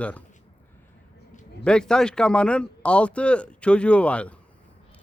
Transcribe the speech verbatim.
Bektaş Kama'nın altı çocuğu var.